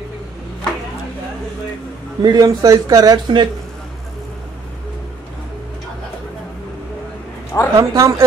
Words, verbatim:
medium size का red snake थम थम